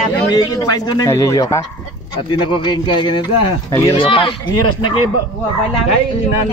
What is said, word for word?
Naliyo ka? At tinako kayong kaya ganito. Naliyo ka? Hiras na kayo ba?